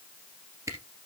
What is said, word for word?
(no speech)